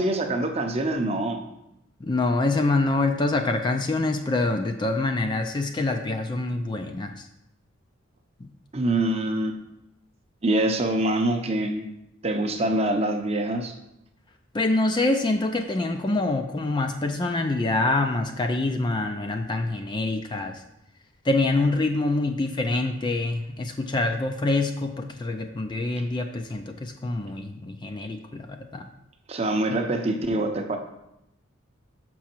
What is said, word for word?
sigue sacando canciones, no. No, ese man no ha vuelto a sacar canciones, pero de todas maneras es que las viejas son muy buenas. Mm, y eso, mano, que te gustan la- las viejas. Pues no sé, siento que tenían como, como más personalidad, más carisma, no eran tan genéricas, tenían un ritmo muy diferente, escuchar algo fresco, porque el reggaetón de hoy en día pues siento que es como muy, muy genérico, la verdad. O sea, muy repetitivo, te pa-